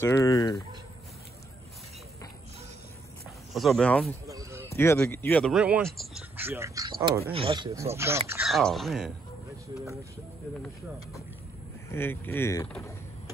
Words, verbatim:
Sir. What's up, man? You had the you had the rent one? Yeah. Oh damn. That shit fucked up. Oh man. That shit in the, shit in the shop. Heck yeah.